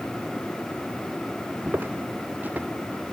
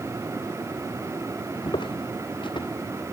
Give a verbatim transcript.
(no speech)